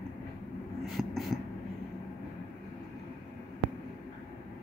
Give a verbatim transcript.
(no speech)